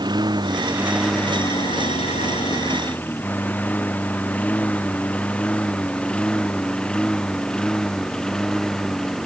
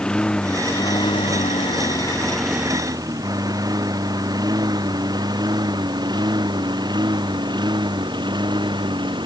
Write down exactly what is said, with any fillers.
(no speech)